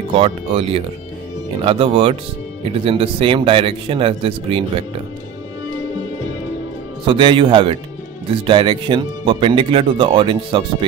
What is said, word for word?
got earlier. In other words, it is in the same direction as this green vector. So there you have it. This direction perpendicular to the orange subspace